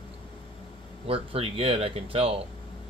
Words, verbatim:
work pretty good, I can tell.